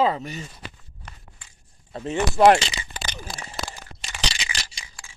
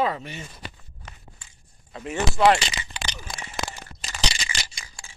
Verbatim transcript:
man. I mean, it's like,